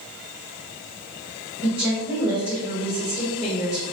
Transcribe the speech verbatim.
He gently lifted her resisting fingers